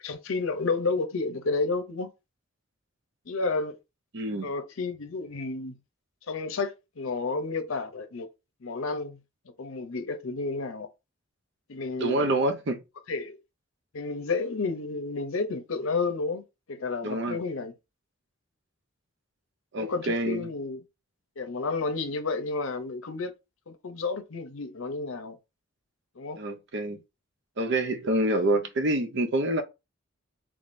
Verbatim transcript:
trong phim nó cũng đâu đâu có thể hiện được cái đấy đâu, đúng không? Nghĩa là ừ. uh, khi ví dụ trong sách nó miêu tả về một món ăn nó có mùi vị các thứ như thế nào thì mình đúng rồi đúng rồi có thể mình, mình dễ mình mình dễ tưởng tượng nó hơn, đúng không? Kể cả là đúng nó không hình ảnh. Okay. Còn trong phim thì kẻ món ăn nó nhìn như vậy nhưng mà mình không biết không không rõ được cái mùi vị của nó như nào, đúng không? Ok ok thì tôi hiểu rồi. Cái gì có nghĩa là